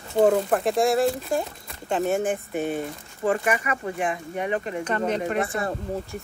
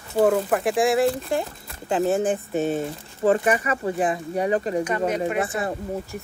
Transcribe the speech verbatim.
por un paquete de veinte y también este por caja, pues ya, ya lo que les digo, les baja muchísimo.